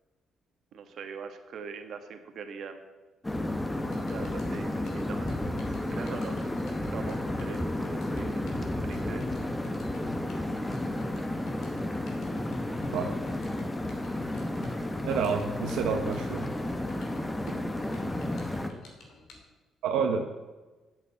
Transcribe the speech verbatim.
Não sei, eu acho que ainda assim pegaria. Era algo, isso era algo mais. Ah, olha,